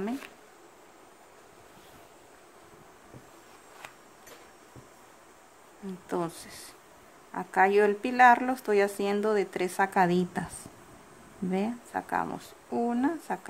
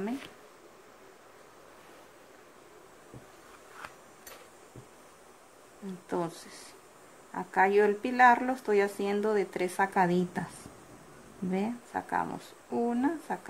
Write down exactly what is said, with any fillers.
में entonces acá yo el pilar lo estoy haciendo de tres sacaditas. ¿Ve? Sacamos una, sacamos